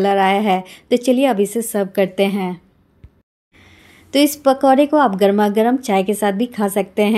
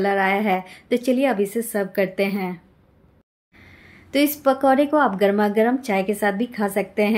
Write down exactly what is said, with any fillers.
Colour आया है। तो चलिए अब इसे सर्व करते हैं। तो इस पकौड़े को आप गर्मा गर्म चाय के साथ भी खा सकते हैं।